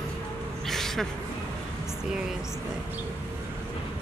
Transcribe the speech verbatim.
Seriously.